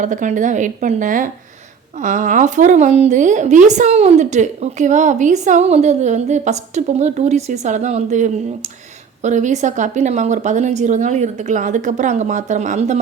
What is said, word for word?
அதுக்காண்டி தான் வெயிட் பண்ணேன். ஆஃபரும் வந்து வீசாவும் வந்துட்டு ஓகேவா. வீசாவும் வந்து அது வந்து ஃபஸ்ட்டு போகும்போது டூரிஸ்ட் வீசாவில் தான் வந்து ஒரு வீசா காப்பி நம்ம அங்கே ஒரு பதினஞ்சு இருபது நாள் இருந்துக்கலாம். அதுக்கப்புறம் அங்கே மாத்திரம் அந்த